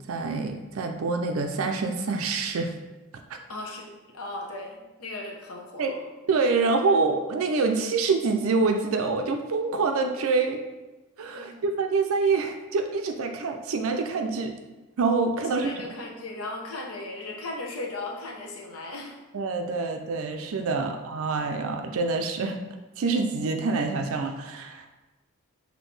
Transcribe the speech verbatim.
在在播那个《三生三世》。哦，是哦，对，那个很火。对对，然后那个有七十几集，我记得，我就疯狂的追，对，就三天三夜就一直在看，醒来就看剧，然后看到醒来就看剧，然后看着也是看着睡着，看着醒来。对对对，是的，哎呀，真的是七十几集太难想象了。